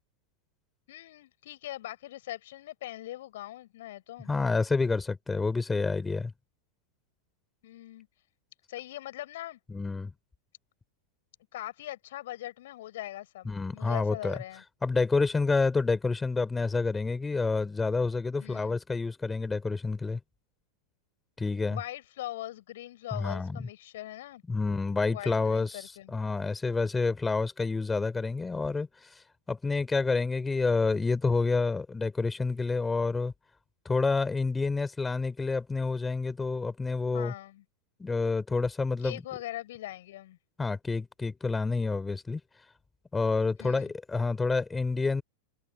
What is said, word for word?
हम्म ठीक है, बाकी रिसेप्शन में पहन ले वो गाउन, इतना है तो। हाँ ऐसे भी कर सकते हैं, वो भी सही आइडिया है। हम्म सही है, मतलब ना हम्म। काफी अच्छा बजट में हो जाएगा सब, हम्म मुझे हाँ वो ऐसा तो लग है। रहा है। अब डेकोरेशन का है तो डेकोरेशन पे अपने ऐसा करेंगे कि अ, ज़्यादा हो सके तो हम्म फ्लावर्स का यूज़ करेंगे डेकोरेशन के लिए। ठीक है। वाइट फ्लावर्स, ग्रीन फ्लावर्स हाँ। का मिक्सचर है ना, हम्म वाइट वाइट ग्रीन फ्लावर्स। करके। हाँ ऐसे वैसे फ्लावर्स का यूज़ ज़्यादा करेंगे। और अपने क्या करेंगे कि अ, ये तो हो गया डेकोरेशन के लिए। और थोड़ा इंडियननेस लाने के लिए अपने हो जाएंगे तो अपने वो हाँ अ, थोड़ा सा मतलब। केक वगैरह भी लाएंगे हम। हाँ केक केक तो लाना ही है ऑब्वियसली। और थोड़ा। हम्म हाँ थोड़ा इंडियन